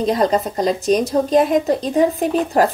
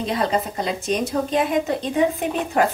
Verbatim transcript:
ये हल्का सा कलर चेंज हो गया है, तो इधर से भी थोड़ा